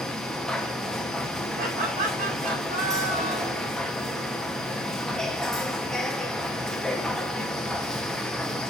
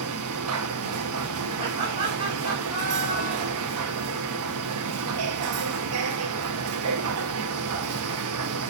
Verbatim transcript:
(no speech)